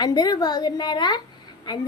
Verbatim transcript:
అందరూ బాగున్నారా?